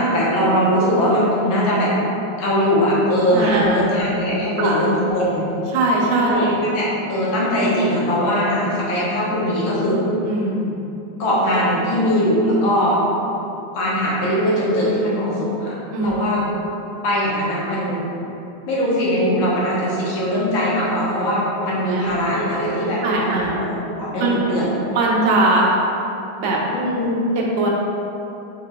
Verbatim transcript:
แบบเรา เรารู้สึกว่าแบบน่าจะแบบเอาอยู่อะ เออ อา มัน มัน ใช่ ศักยภาพเราทุกคน ใชถ้า ่ ๆ ถ้าแบบ เออ ตั้งใจจริงอะ เราว่านะ ศักยภาพคุณมี ก็คือ อืม เกาะกลางที่มีอยู่ แล้วก็ควานหาไปเรื่อย ๆ จนเจอที่มันเหมาะสมอะ เราว่า อืม ไปอย่างงั้นน่ะ มัน ไม่รู้สิ ในมุมเรามันอาจจะ secure เรื่องใจมากกว่า เพราะว่ามันมีภาระหรืออะไรที่แบบต้อง อา ต่อเนื่ๆ มัน องทุกเดือน มันจะแบบ อืม เจ็บตัว